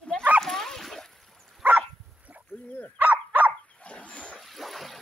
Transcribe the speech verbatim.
What are you here?